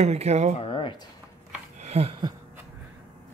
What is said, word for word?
There we go. All right.